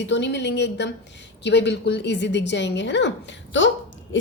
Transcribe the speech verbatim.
तो नहीं मिलेंगे एकदम कि भाई बिल्कुल इजी दिख जाएंगे, है ना। तो